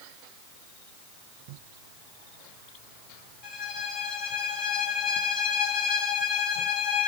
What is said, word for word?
(no speech)